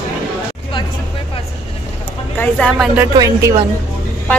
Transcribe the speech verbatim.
Guys I am under twenty one.